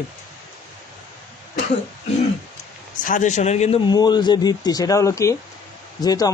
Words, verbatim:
সাজেশনের কিন্তু মূল যে ভিত্তি সেটা হলো কি, যেহেতু